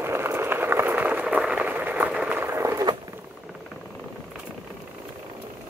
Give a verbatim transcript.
(no speech)